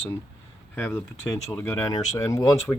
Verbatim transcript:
and have the potential to go down here. So, and once we